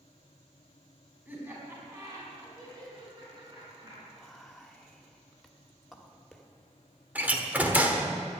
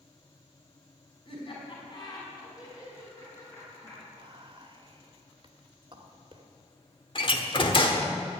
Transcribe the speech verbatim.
Up.